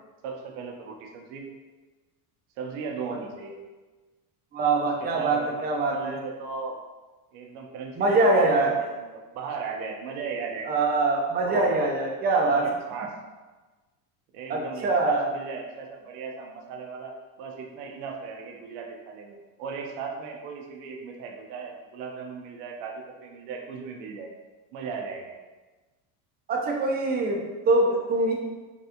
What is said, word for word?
सबसे पहले तो रोटी सब्जी, सब्जी या दो होनी चाहिए। वाह वाह, क्या बात है, क्या बात है। तो एकदम क्रंची, मजा आ गया यार, बाहर आ जाए, मजा ही आ जाए, मजा ही आ जाए, क्या बात है। छाछ एकदम अच्छा अच्छा सा बढ़िया सा मसाले वाला, बस इतना इनफ है ये गुजराती थाली में। और एक साथ में कोई सी भी एक मिठाई मिल जाए, गुलाब जामुन मिल जाए, काजू कतली मिल जाए, कुछ भी मिल जाए, मजा आ जाएगा। अच्छा कोई, तो तुम